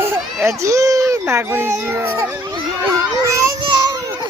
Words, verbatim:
Aji, nak beri